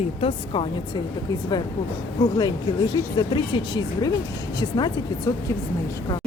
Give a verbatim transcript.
Тоскані, цей такий зверху кругленький лежить, за тридцять шість гривень, шістнадцять відсотків знижка.